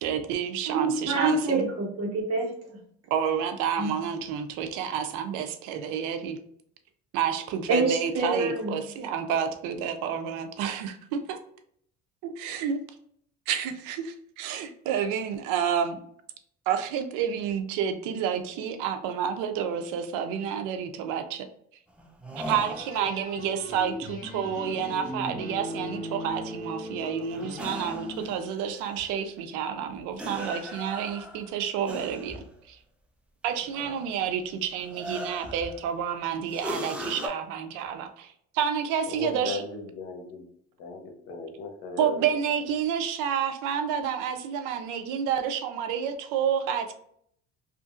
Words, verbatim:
جدی شانسی هر خیلی شانسی خوب بودی بهتا. قربونت برم مانا جون، تو که اصلا بست پلیری، مشکوک به دیتایی، عشق خوصی منی. هم گاد بوده. قربونت برم. ببین ام، آخه ببین جدی لاکی عقل مقل درست حسابی نداری تو بچه. هر کی مگه میگه سایت تو تو و یه نفر دیگه است یعنی تو قطعی مافیایی. اون روز منم رو تو تازه داشتم شیک میکردم، میگفتم لاکی نره این فیتش رو بره بیرون. هرچی منو میاری تو چین میگی نه بهتا با هم من دیگه علکی شهروند کردم. تنها کسی که بابا داشت دنگ زنگی دنگت به نگین خیلی خب به عالی بود. نگین شهروند دادم عزیز من. نگین داره شماره تو قطعی